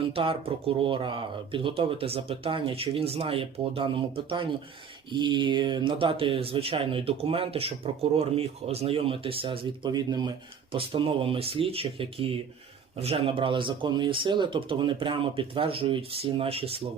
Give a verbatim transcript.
коментар прокурора, підготовити запитання, чи він знає по даному питанню, і надати, звичайно, і документи, щоб прокурор міг ознайомитися з відповідними постановами слідчих, які вже набрали законної сили, тобто вони прямо підтверджують всі наші слова.